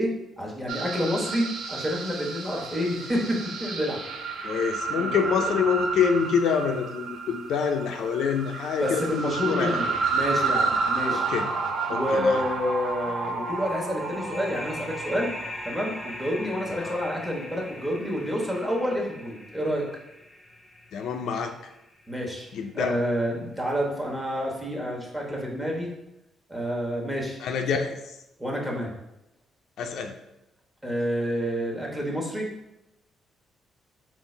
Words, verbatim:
يعني اكل مصري عشان احنا الاثنين نعرف ايه نلعب كويس. ممكن مصري، ممكن كده من البلدان اللي حوالينا حاجه بس بالمشهور يعني. ماشي يعني ماشي كده. وكل واحد هيسال التاني سؤال، يعني انا اسالك سؤال تمام وتجاوبني، وانا اسالك سؤال على اكله من بلدك وتجاوبني، واللي يوصل الاول ياخد جول. ايه رايك؟ يا مان معاك. ماشي جدا. آه تعالى انا في اشوف اكله في دماغي. آه ماشي انا جاهز. وانا كمان. اسال. آه الاكله دي مصري؟